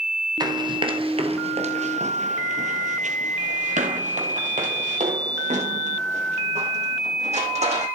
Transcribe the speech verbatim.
(no speech)